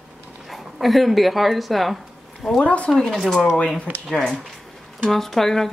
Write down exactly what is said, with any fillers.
It's gonna be hard as hell. Well, what else are we gonna do while we're waiting for it to dry? Well, it's probably not